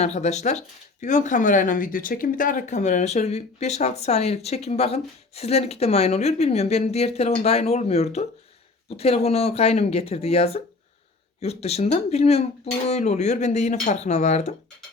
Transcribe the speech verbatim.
Arkadaşlar bir ön kamerayla video çekin, bir de arka kamerayla şöyle bir beş altı saniyelik çekin, bakın sizlerinki de mi aynı oluyor bilmiyorum. Benim diğer telefonda aynı olmuyordu. Bu telefonu kaynım getirdi yazın yurt dışından, bilmiyorum bu öyle oluyor, ben de yine farkına vardım.